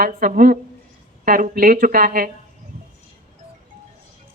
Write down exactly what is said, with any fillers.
समूह का रूप ले चुका है।